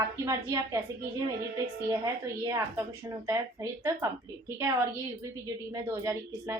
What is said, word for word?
आपकी मर्जी आप कैसे कीजिए, मेरी ट्रिक्स ये है। तो ये आपका क्वेश्चन होता है फिफ्थ कंप्लीट, ठीक है। और ये यूपी पीजीटी में दो हज़ार इक्कीस में